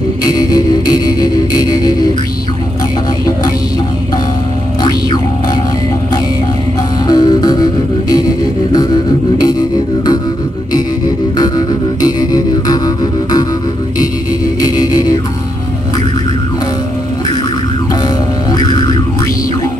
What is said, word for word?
We